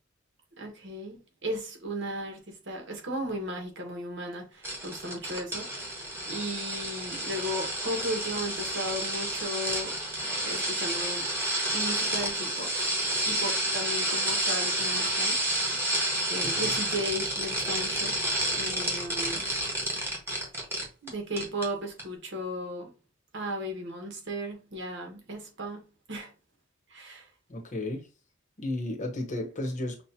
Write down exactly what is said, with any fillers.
Ok. Es una artista, es como muy mágica, muy humana. Me gusta mucho eso. Y luego, como que últimamente he estado mucho escuchando música de K-pop. Y pop también como tal, como tal. Eh, Jessie J me gusta mucho. Eh, de K-pop escucho a Baby Monster y a Espa. Ok. Y a ti te, pues yo